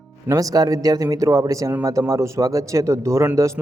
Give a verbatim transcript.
નમસ્કાર વિદ્યાર્થી મિત્રો, આપણી ચેનલમાં તમારું સ્વાગત છે। તો ધોરણ દસ